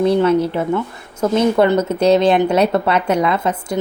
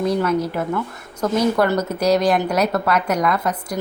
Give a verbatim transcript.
மீன் வாங்கிட்டு வந்தோம். ஸோ மீன் குழம்புக்கு தேவையானதெல்லாம் இப்போ பார்த்துடலாம். ஃபஸ்ட்டு